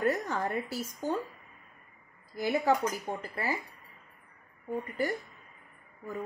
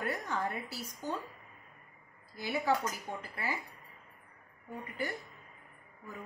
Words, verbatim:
ஒரு அரை டீஸ்பூன் ஏலக்காய் பொடி போட்டுக்கிறேன். போட்டுட்டு ஒரு